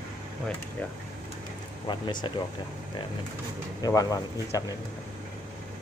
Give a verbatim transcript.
โอ้ยเดี๋ยววัดไม่สะดวกเดี๋ยวแต่อันนึงเดี๋ยววันวันนี่จับนิดนึง